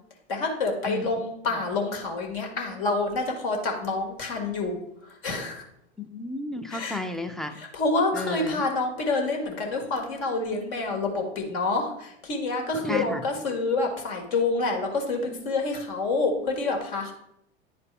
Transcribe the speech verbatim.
แต่ถ้าเกิดไปลงป่าลงเขาอย่างเงี้ยอ่ะเราน่าจะพอจับน้องทันอยู่ อืมเข้าใจเลยค่ะเพราะว่าเอเคยอพาน้องไปเดินเล่นเหมือนกันด้วยความที่เราเลี้ยงแมวระบบปิดเนาะทีเนี้ยก็คือใช่ค่ะเราก็ซื้อแบบสายจูงแหละแล้วก็ซื้อเป็นเสื้อให้เขาเพื่อที่แบบพา